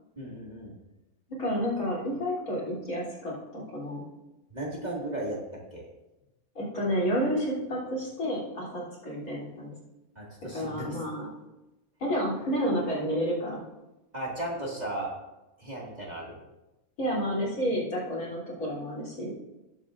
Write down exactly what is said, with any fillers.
うんうんうん。だからなんか意外と行きやすかったかな。何時間ぐらいやったっけ？えっとね、夜出発して朝着くみたいな感じ。あ、ちょっとだからしんどいっす。まあ、え、でも船の中で寝れるから。あ、ちゃんとした部屋みたいなのある？部屋もあるし、雑魚寝のところもあるし。